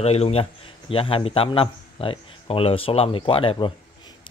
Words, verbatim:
đây luôn nha, giá hai mươi tám năm đấy. Còn L sáu mươi lăm thì quá đẹp rồi.